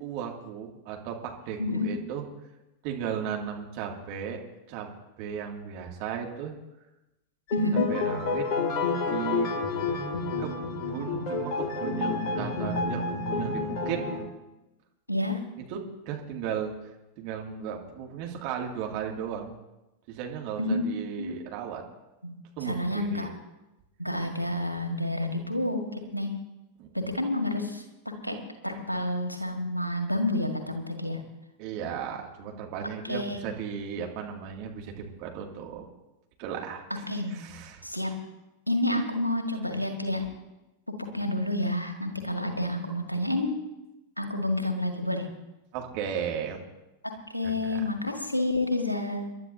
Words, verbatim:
Uwaku atau pakdeku Mhm. itu tinggal nanam cabe, cabe yang biasa itu, cabe rawit di kebun, cuma kebun yang datar, yang kebun yang di bukit Iya. itu udah tinggal tinggal nggak pupuknya sekali dua kali doang. Sisanya nggak usah Mmm. dirawat, tumbuh Saya sendiri. nggak nggak ada daerah di bukit nih. Berarti kan emang harus pakai terpal sama bambu ya katamu tadi ya? Iya, cuma terpalnya itu yang bisa Oke, di apa namanya bisa dibuka tutup. Itulah. oke, siap. Ini aku mau coba lihat-lihat pupuknya dulu ya. Nanti kalau ada yang aku mau tanyain, aku hubungi kamu lagi boleh? Oke. Oke, Dadah. makasih Riza.